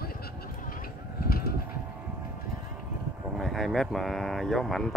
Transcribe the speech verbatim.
Con này hai mét mà gió mạnh